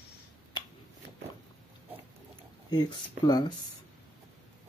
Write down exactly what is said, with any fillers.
x plus